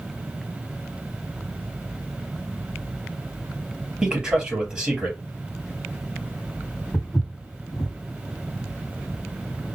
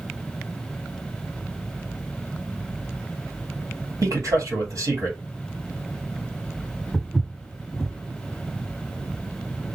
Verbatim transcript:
He could trust her with the secret.